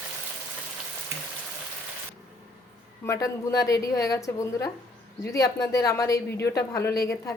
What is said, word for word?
Mutton বুনা ready হয়ে গেছে বন্ধুরা। যদি আপনাদের আমার এই ভিডিওটা ভালো লেগে থাকে